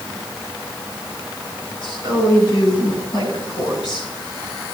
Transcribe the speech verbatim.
slowly do like a course.